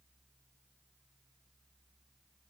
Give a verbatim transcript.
(no speech)